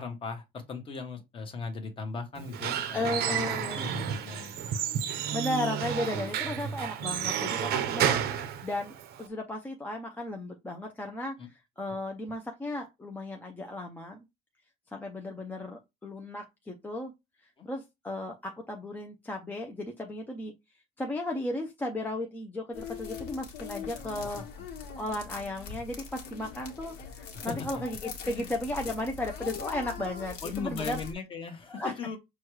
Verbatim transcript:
Rempah tertentu yang, eee, sengaja ditambahkan gitu ya, eee, Heeh. Bener, makanya beda dan itu rasanya tuh enak banget jadi kan aku bilang dan sudah pasti itu ayam akan lembut banget karena, Mmm. eee, dimasaknya lumayan agak lama, sampai bener-bener lunak gitu, Mmm. terus, eee, aku taburin cabe, jadi cabenya tuh di cabenya nggak diiris, cabe rawit ijo kecil-kecil gitu dimasukin aja ke olahan ayamnya, jadi pas dimakan tuh nanti kalau kegigit kegigit cabenya ada manis, ada pedes, oh enak banget, Oh itu itu bener-bener ngebayanginnya kayak aduh.